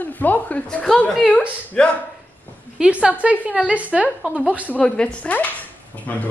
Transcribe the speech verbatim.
Een vlog, het groot nieuws. Ja. Hier staan twee finalisten van de worstenbroodwedstrijd. Dat is mijn droom.